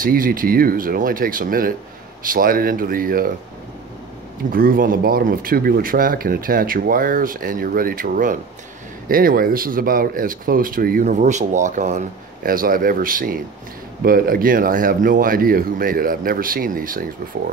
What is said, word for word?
It's easy to use. It only takes a minute. Slide it into the uh, groove on the bottom of tubular track and attach your wires, and you're ready to run. Anyway, this is about as close to a universal lock-on as I've ever seen. But again, I have no idea who made it. I've never seen these things before.